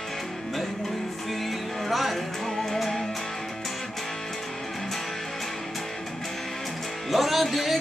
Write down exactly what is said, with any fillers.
make me feel right at home. Lord, I dig